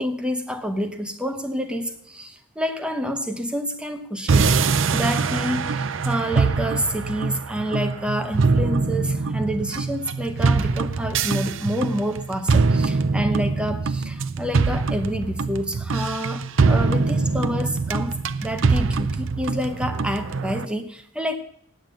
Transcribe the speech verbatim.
increase our public responsibilities. Like uh, now citizens can question that the uh, like uh, cities and like uh, influences and the decisions like uh, become uh, more more more faster and like uh, like uh, every befores uh, uh, with these powers comes that the duty is like a act wisely and like